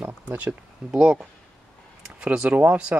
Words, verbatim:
Значить, блок фрезерувався,